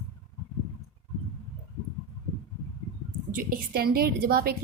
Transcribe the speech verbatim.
जो एक्सटेंडेड, जब आप एक